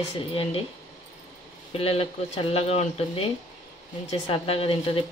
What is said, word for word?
చేయండి, పిల్లలకు చల్లగా ఉంటుంది, మంచి సరదాగా తింటారు.